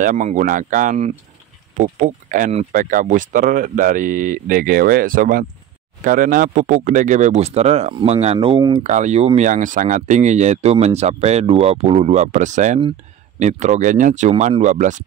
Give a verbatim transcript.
Saya menggunakan pupuk N P K booster dari D G W sobat. Karena pupuk D G W booster mengandung kalium yang sangat tinggi, yaitu mencapai dua puluh dua persen, nitrogennya cuma dua belas